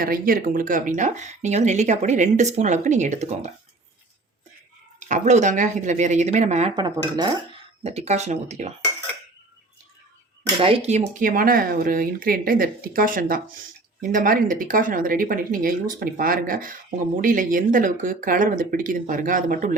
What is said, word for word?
நிறைய இருக்குது உங்களுக்கு அப்படின்னா நீங்கள் வந்து நெல்லிக்காய் பொடி ரெண்டு ஸ்பூன் அளவுக்கு நீங்கள் எடுத்துக்கோங்க. அவ்வளவுதாங்க. இதில் வேறு எதுவுமே நம்ம ஆட் பண்ண போகிறதில்ல. இந்த டிகாஷனை ஊற்றிக்கலாம். இந்த டைக்கு முக்கியமான ஒரு இன்க்ரீடியண்ட்டு இந்த டிகாஷன் தான். இந்த மாதிரி இந்த டிகாஷனை வந்து ரெடி பண்ணிவிட்டு நீங்கள் யூஸ் பண்ணி பாருங்கள். உங்கள் முடியில் எந்த அளவுக்கு கலர் வந்து பிடிக்குதுன்னு பாருங்கள். அது மட்டும் இல்லை,